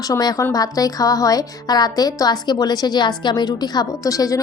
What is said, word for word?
সময় এখন ভাতটাই খাওয়া হয় রাতে। তো আজকে বলেছে যে আজকে আমি রুটি খাবো, তো সেই জন্য